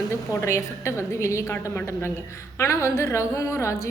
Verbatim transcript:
வந்து போடுற எஃபெக்டை வந்து வெளியே காட்ட மாட்டேன்றாங்க. ஆனால் வந்து ரகுவும் ராஜி